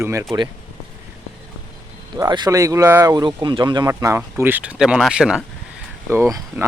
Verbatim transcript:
রুমের করে। তো আসলে এগুলা ওইরকম জমজমাট না, টুরিস্ট তেমন আসে না। তো